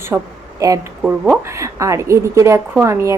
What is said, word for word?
সব অ্যাড করব। আর এদিকে দেখো আমি